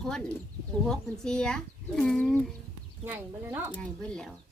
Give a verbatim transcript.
คนผู้หกคนเสียใหญ่เบิ่เลยเนาะใหญ่เบิ่แล้ว